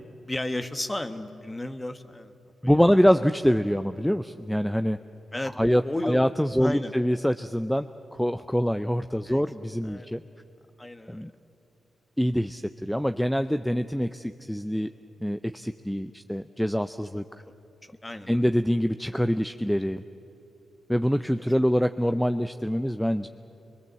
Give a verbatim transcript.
Bir ay yaşasa yani, günlerimi görse yani. Bu bana biraz güç de veriyor ama biliyor musun? Yani hani Evet, hayat o yol hayatın zorluk Aynen. seviyesi açısından ko kolay, orta, zor bizim Evet. ülke. Aynen Hani öyle. iyi de hissettiriyor ama genelde denetim eksiksizliği, eee, eksikliği, işte cezasızlık, Çok çok Aynen senin de öyle. dediğin gibi çıkar ilişkileri ve bunu kültürel olarak normalleştirmemiz bence